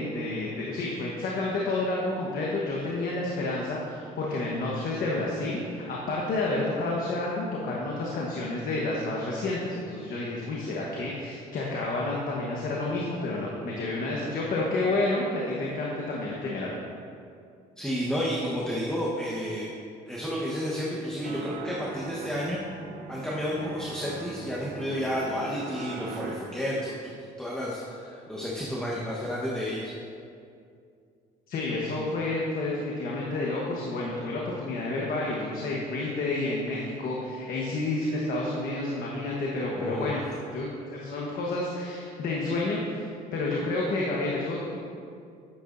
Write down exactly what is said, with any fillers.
de de sí, fue exactamente todo el álbum completo. Yo tenía la esperanza, porque en el Noches de Brasil, aparte de haber tocado ese álbum, tocaron otras canciones de las más recientes. Entonces yo dije, uy, ¿será que, que acá van a también hacer lo mismo? Pero no, me llevé una decepción, pero qué bueno que a ti te encante también el primer álbum. Sí, no, y como te digo, eh, eso lo que dices es cierto, inclusive yo creo que a partir de este año han cambiado un poco su setlist y han incluido ya Duality, Before I Forget, todas las los éxitos más, más grandes de ellos. Sí, eso fue, fue definitivamente de locos y bueno, tuve la oportunidad de ver varios, no sé, Green Day en México, A C/D C en Estados Unidos, imagínate, pero, pero Oh, bueno, tú- son cosas de ensueño, pero yo creo que, Gabriel, eso